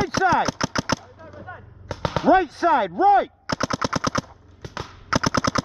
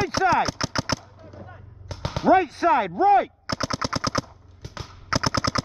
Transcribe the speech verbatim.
Right side. Right side, right.